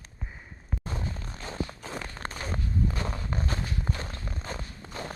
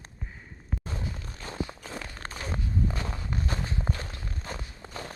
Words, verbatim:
(no speech)